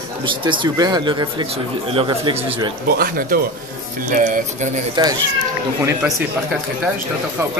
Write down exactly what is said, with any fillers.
باش تستيو بها لو ريفلكس لو ريفلكس فيزوال. بون احنا توا في في الدرنيير ايتاج دونك اون اي باسي بار quatre étages. تلقاو